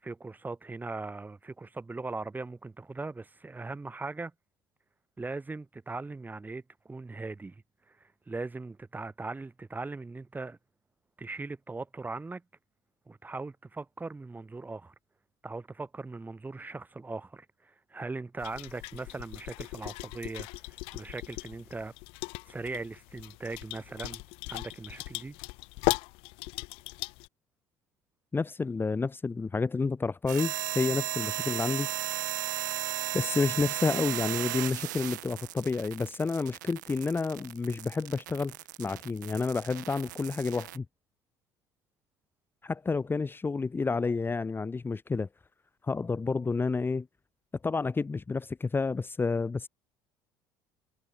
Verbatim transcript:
في كورسات هنا، في كورسات باللغة العربية ممكن تاخدها، بس أهم حاجة لازم تتعلم يعني ايه تكون هادي. لازم تتعلم تتعلم ان انت تشيل التوتر عنك، وتحاول تفكر من منظور آخر، تحاول تفكر من منظور الشخص الآخر. هل انت عندك مثلا مشاكل في العصبية، مشاكل في ان انت سريع الاستنتاج مثلا، عندك المشاكل دي؟ نفس ال... نفس الحاجات اللي انت طرحتها دي هي نفس المشاكل اللي عندي، بس مش نفسها قوي يعني. دي المشاكل اللي بتبقى في الطبيعي، بس انا مشكلتي ان انا مش بحب اشتغل مع تيم. يعني انا بحب اعمل كل حاجه لوحدي، حتى لو كان الشغل تقيل عليا يعني ما عنديش مشكله، هقدر برضو ان انا ايه. طبعا اكيد مش بنفس الكفاءه، بس بس